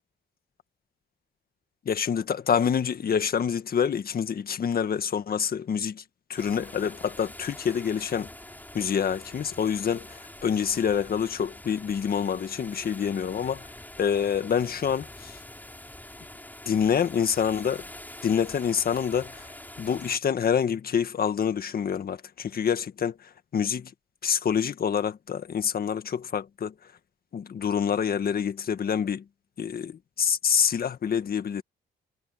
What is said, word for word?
Ya şimdi ta- tahminimce yaşlarımız itibariyle ikimiz de iki binler ve sonrası müzik türüne, hatta hatta Türkiye'de gelişen müziğe hakimiz. O yüzden öncesiyle alakalı çok bir bilgim olmadığı için bir şey diyemiyorum ama e, ben şu an dinleyen insanın da dinleten insanın da bu işten herhangi bir keyif aldığını düşünmüyorum artık. Çünkü gerçekten müzik psikolojik olarak da insanlara çok farklı durumlara, yerlere getirebilen bir e, s- silah bile diyebiliriz.